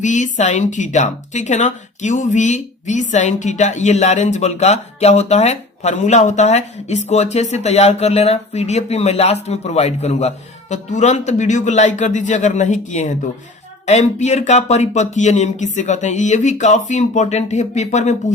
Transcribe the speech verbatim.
We sine theta, ठीक है ना, Q we we sine theta, ये लॉरेंज बल का क्या होता है, फार्मूला होता है। इसको अच्छे से तैयार कर लेना, पीडीएफ भी मैं लास्ट में प्रोवाइड करूंगा। तो तुरंत वीडियो को लाइक कर दीजिए अगर नहीं किए हैं तो। एम्पियर का परिपथीय नियम किससे कहते हैं, ये भी काफी इंपॉर्टेंट है, पेपर में